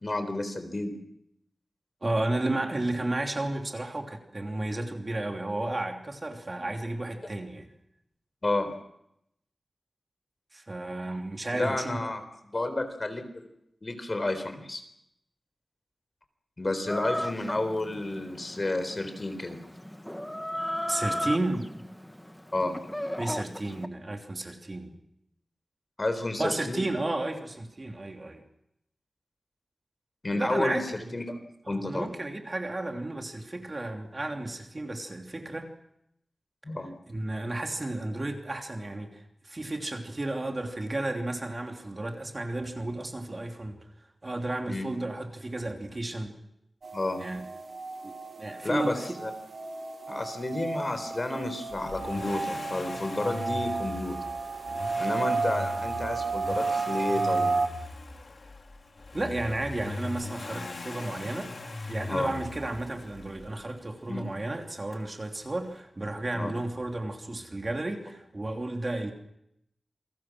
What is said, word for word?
نوع لسه جديد. اه انا اللي مع... اللي كان معايا شاومي بصراحه، وكانت مميزاته كبيره قوي. هو وقع اتكسر، فعايز اجيب واحد تاني يعني. اه فمش عارف لا، بشوف. انا بقول لك خليك ليك في الايفون احسن. بس الايفون من اول س- تلتاشر كده. تلتاشر؟ اه ايه تلتاشر؟ ايفون تلتاشر؟ ايفون اه تلتاشر، تلتاشر. اه ايفون تلتاشر، ايوه ايوه. من لا انا اول عادي، تلتاشر بقى وانت انا ممكن طالع. اجيب حاجه اعلى منه، بس الفكره اعلى من ال تلتاشر، بس الفكره اه ان انا حاسس ان الاندرويد احسن يعني. في فيتشر كتيره، اقدر في الجاليري مثلا اعمل فولدرات، اسمع ان ده مش موجود اصلا في الايفون. اقدر اعمل فولدر امم احط فيه كذا ابلكيشن اه يعني. يعني لا في في بس اصل دي، ما اصل انا مش على كمبيوتر، فالفولدرات دي كمبيوتر. انما انت انت عايز فولدرات في ايه طيب؟ لا يعني عادي، يعني انا مثلا خرجت خروجه معينه. يعني انا بعمل اه كده عامه في الاندرويد. انا خرجت خروجه مم. معينه، اتصورنا شويه صور، بروح جاي اعمل لهم اه فولدر مخصوص في الجاليري، واقول ده